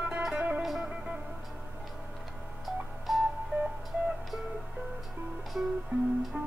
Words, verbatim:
(no speech)